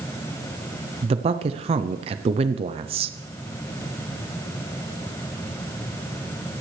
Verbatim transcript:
The bucket hung at the windlass.